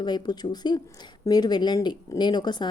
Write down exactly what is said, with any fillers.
వైపు చూసి మీరు వెళ్ళండి, నేను ఒకసారి